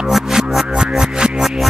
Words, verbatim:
(no speech)